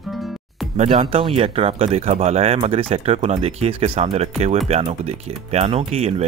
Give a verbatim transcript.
मैं जानता हूँ ये एक्टर आपका देखा भाला है, मगर इस एक्टर को ना देखिए, इसके सामने रखे हुए पियानो को देखिए। पियानो की